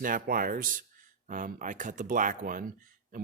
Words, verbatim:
snap wires. Um, I cut the black one.